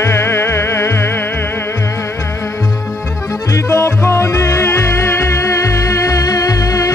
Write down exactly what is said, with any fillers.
(no speech)